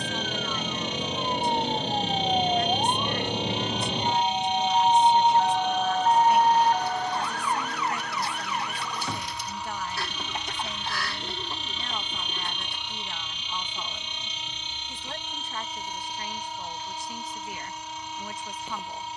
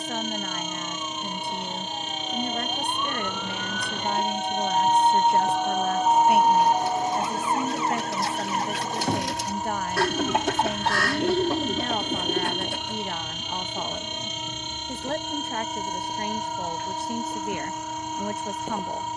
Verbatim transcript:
son that I have unto you, from the reckless spirit of man surviving to the last, Sir Jasper laughed faintly, as he seemed to beckon some invisible fate, and died, saying gaily, "Now, Father Abbot, lead on, I'll follow you." His lip contracted with a strange fold, which seemed severe, and which was humble.